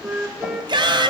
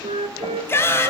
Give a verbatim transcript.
(no speech)